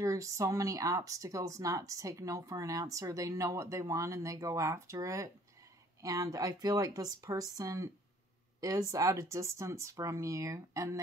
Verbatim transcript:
through so many obstacles not to take no for an answer. They know what they want and they go after it. And I feel like this person is at a distance from you, and